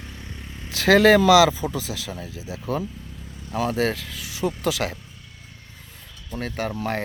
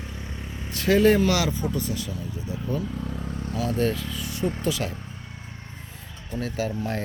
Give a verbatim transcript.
ছেলে মার photo session. এই যে দেখুন আমাদের সুপ্ত সাহেব, উনি তার মায়ের